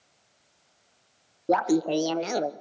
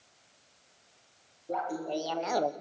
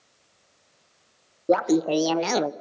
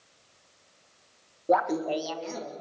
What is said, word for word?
Yep, you, you never know.